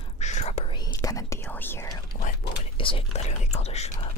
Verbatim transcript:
shrubbery kind of deal here. What, what would it, is it literally called a shrub?